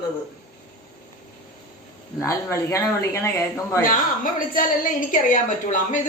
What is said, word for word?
എന്നാലും വിളിക്കണം വിളിക്കണം കേൾക്കുമ്പോൾ ഞാൻ അമ്മ വിളിച്ചാലല്ലേ എനിക്കറിയാൻ പറ്റുള്ളൂ. അമ്മ ഇത്